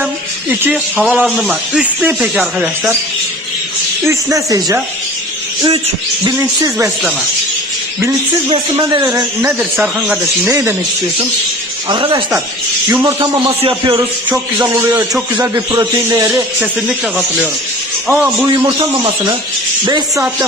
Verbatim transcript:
iki havalandırma. Üç ne peki arkadaşlar? Üç ne sizce? Üç bilinçsiz besleme. Bilinçsiz besleme nedir, nedir Serkan kardeşim? Neyi demek istiyorsun? Arkadaşlar yumurta maması yapıyoruz. Çok güzel oluyor. Çok güzel bir protein değeri, kesinlikle katılıyorum. Ama bu yumurta mamasını beş saatte